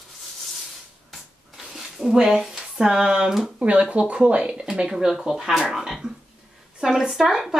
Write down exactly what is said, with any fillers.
with some really cool Kool-Aid and make a really cool pattern on it. So I'm going to start by